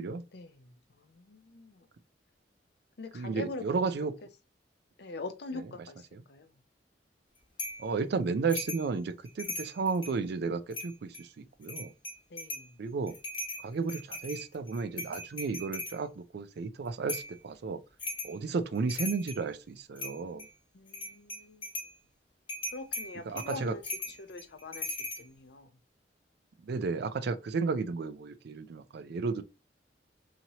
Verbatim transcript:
오히려. 네. 아. 근데 그리고 인제 간염으로 여러 그렇게 가지 효 못했 예. 어떤 네 효과가 말씀하세요. 있을까요? 어 일단 맨날 쓰면 인제 그때그때 상황도 이제 내가 꿰뚫고 있을 수 있고요. 네. 그리고 가계부를 자세히 쓰다 보면 이제 나중에 이거를 쫙 놓고 데이터가 쌓였을 때 봐서 어디서 돈이 새는지를 알 수 있어요. 음. 그렇겠네요. 그러니까 아까 필요 제가 없는 지출을 잡아낼 수 있겠네요. 네네. 아까 제가 그 생각이 든 거예요. 뭐 이렇게 예를 들면 아까 예로 들